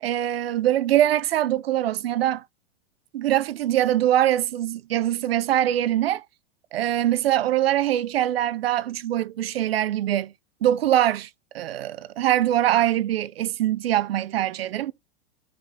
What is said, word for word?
Eee, böyle geleneksel dokular olsun ya da grafiti ya da duvar yazısı, yazısı vesaire yerine e, mesela oralara heykeller, daha üç boyutlu şeyler gibi dokular, e, her duvara ayrı bir esinti yapmayı tercih ederim.